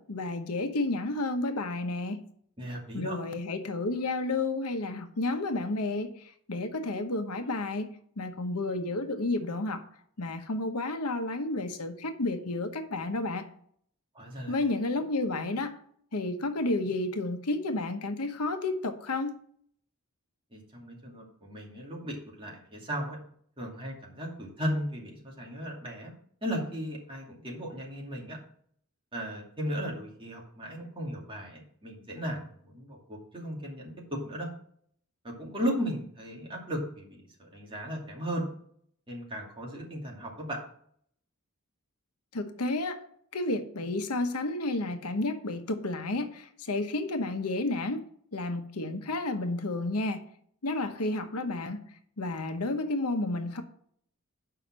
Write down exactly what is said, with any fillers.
và dễ kiên nhẫn hơn với bài nè. Nghe hợp lý đó. Rồi hãy thử giao lưu hay là học nhóm với bạn bè để có thể vừa hỏi bài mà còn vừa giữ được cái nhịp độ học mà không có quá lo lắng về sự khác biệt giữa các bạn đâu bạn. Hóa ra là Với những vậy. cái lúc như vậy đó thì có cái điều gì thường khiến cho bạn cảm thấy khó tiếp tục không? Thì trong cái trường hợp của mình ấy, lúc bị tụt lại phía sau ấy, thường hay cảm giác tủi thân vì bị so sánh với bạn bè á, nhất là khi ai cũng tiến bộ nhanh hơn mình á. Và thêm nữa là đôi khi học mãi cũng không hiểu bài ấy, mình dễ nản và muốn bỏ cuộc chứ không kiên nhẫn tiếp tục nữa đâu. Và cũng có lúc mình thấy áp lực vì bị sợ đánh giá là kém hơn, nên càng khó giữ tinh thần học các bạn. Thực tế á, cái việc bị so sánh hay là cảm giác bị tụt lại á, sẽ khiến cho bạn dễ nản là một chuyện khá là bình thường nha. Nhất là khi học đó bạn, và đối với cái môn mà mình không